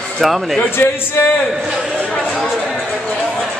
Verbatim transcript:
Dominate. Go Jason!